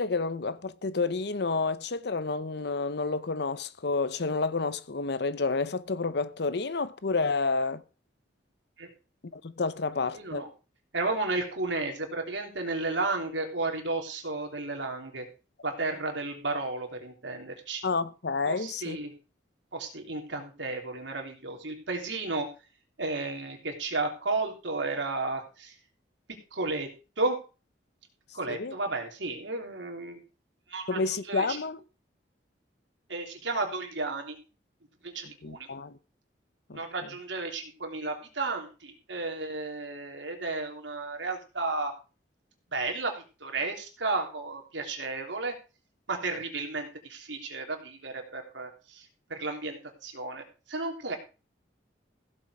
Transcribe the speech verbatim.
che non- a parte Torino, eccetera, non, non lo conosco, cioè non la conosco come regione. L'hai fatto proprio a Torino oppure da tutt'altra A Torino parte? no. Eravamo nel Cunese, praticamente nelle Langhe o a ridosso delle Langhe, la terra del Barolo per intenderci. Ah, ok, sì. Posti, posti incantevoli, meravigliosi. Il paesino eh, che ci ha accolto era piccoletto, piccoletto, Sì. vabbè, sì, ehm, Come si non, ci- chiama? eh, si chiama Dogliani, in provincia di Cuneo. Milano. Non Ok. raggiungeva i cinquemila abitanti eh, ed è una realtà bella, pittoresca, o- piacevole, ma terribilmente difficile da vivere per, per l'ambientazione. Se non che